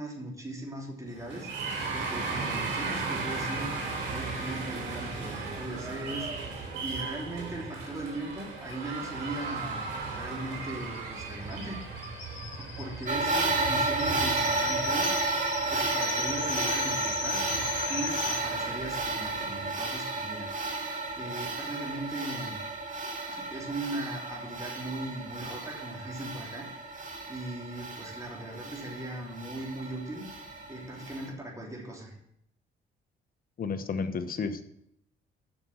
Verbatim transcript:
muchísimas utilidades. Y realmente el factor del tiempo ahí ya no sería realmente pues, relevante, porque es es una habilidad muy, muy rota, como dicen por acá, y pues claro, de verdad que sería muy, muy útil eh, prácticamente para cualquier cosa. Honestamente, sí.